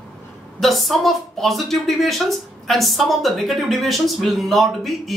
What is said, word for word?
the sum of positive deviations and sum of the negative deviations will not be equal.